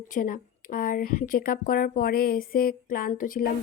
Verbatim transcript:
হচ্ছে না। আর check up করার পরে এসে ক্লান্ত ছিলাম